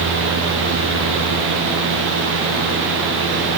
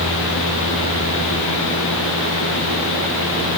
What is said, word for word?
(no speech)